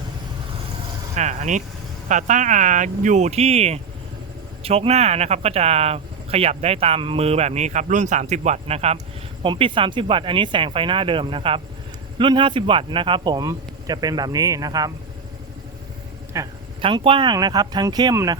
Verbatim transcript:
อ่าอันนี้ขาตั้งอ่าอยู่ที่โชคหน้านะครับก็จะขยับได้ตามมือแบบนี้ครับรุ่นสามสิบวัตต์นะครับผมปิดสามสิบวัตต์อันนี้แสงไฟหน้าเดิมนะครับรุ่นห้าสิบวัตต์นะครับผมจะเป็นแบบนี้นะครับอ่าทั้งกว้างนะครับทั้งเข้มนะครับ